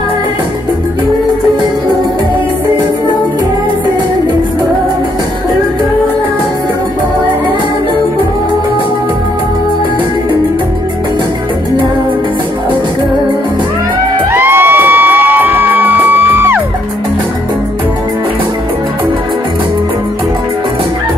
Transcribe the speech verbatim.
(no speech)